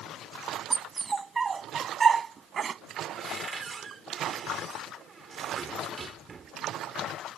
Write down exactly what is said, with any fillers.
(no speech)